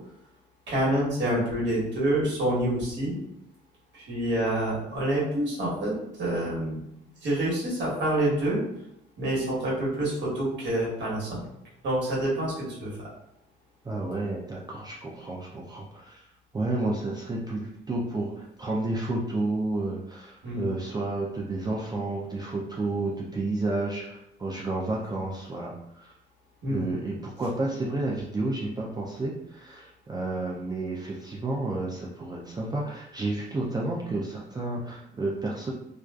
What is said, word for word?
Canon, c'est un peu les deux. Sony aussi. Puis euh, Olympus, en fait, euh, ils réussissent à faire les deux, mais ils sont un peu plus photo que Panasonic. Donc, ça dépend ce que tu veux faire. Ah ouais, d'accord, je comprends, je comprends. Ouais, moi, ça serait plutôt pour prendre des photos, euh, Mhm. euh, soit de mes enfants, des photos de paysages, quand je vais en vacances, voilà. Mhm. Euh, et pourquoi pas, c'est vrai, la vidéo, j'y ai pas pensé, euh, mais effectivement, euh, ça pourrait être sympa. J'ai vu notamment que certains euh, personnes